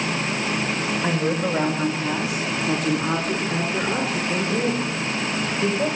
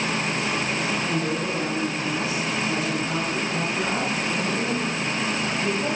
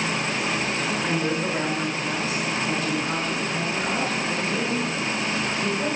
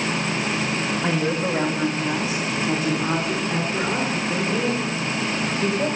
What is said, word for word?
I move around my house and deposit paper up in here. Before